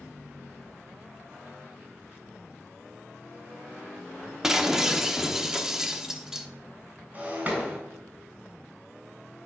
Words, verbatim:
(no speech)